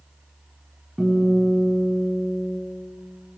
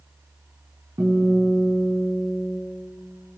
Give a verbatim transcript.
(no speech)